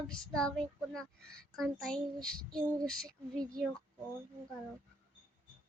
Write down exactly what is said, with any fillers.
Tapos gawin ko na kanta yung, yung music video ko. Yung gano'n.